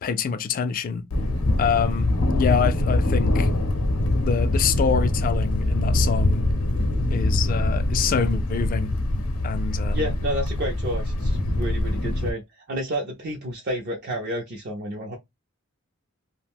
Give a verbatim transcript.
pay too much attention. Um, yeah, I, I think the the storytelling in that song is uh, is so moving. And um, yeah, no, that's a great choice. It's a really, really good tune, and it's like the people's favourite karaoke song when you're on